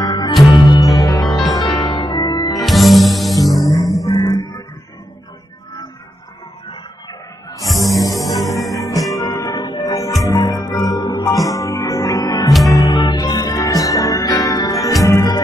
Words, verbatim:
(no speech)